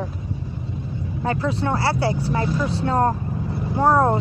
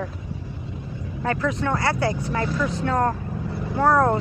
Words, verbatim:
My personal ethics, my personal morals.